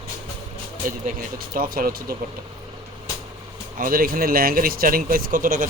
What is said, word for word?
এই যে দেখেন এটা হচ্ছে টপস আর হচ্ছে দোপাট্টা। আমাদের এখানে লেহেঙ্গার স্টার্টিং প্রাইস কত টাকা